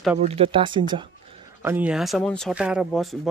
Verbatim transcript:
यतापट्टि त टाँसिन्छ अनि यहाँसम्म सटाएर बस